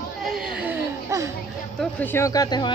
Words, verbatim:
तो खुशियों का त्योहार